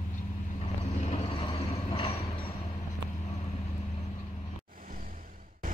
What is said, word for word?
(no speech)